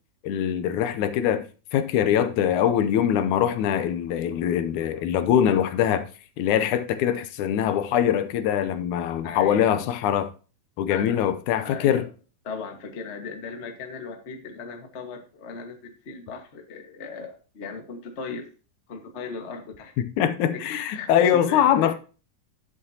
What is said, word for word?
ال- الرحلة كده. فاكر رياض أول يوم لما رحنا ال- ال- ال- اللاجونة لوحدها، اللي هي الحتة كده تحس إنها بحيرة كده لما حواليها ايوه صحراء وجميلة وبتاع، فاكر؟ ايوه طبعا فاكرها. ده, ده المكان الوحيد اللي انا يعتبر وانا نازل فيه البحر، آه، يعني كنت طاير كنت طاير الارض تحت رجلي أيوة عشان صح. أنا